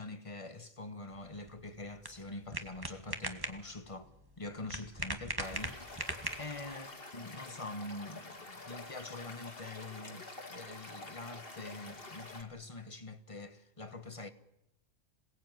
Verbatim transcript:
che espongono le proprie creazioni, infatti la maggior parte li ho conosciuto, li ho conosciuti tramite quelli, e non so, mi piace veramente l'arte, una persona che ci mette la propria, sai,